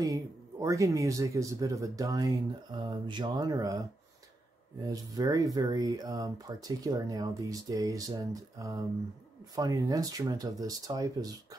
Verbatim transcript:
Organ music is a bit of a dying um, genre. It's very, very um, particular now these days, and um, finding an instrument of this type is